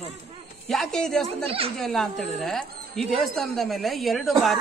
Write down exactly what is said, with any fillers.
ಯಾಕೆ ಈ ದೇವಸ್ಥಾನದಲ್ಲಿ ಪೂಜೆ ಇಲ್ಲ ಅಂತ ಹೇಳಿದ್ರೆ, ಈ ದೇವಸ್ಥಾನದ ಮೇಲೆ ಎರಡು ಬಾರಿ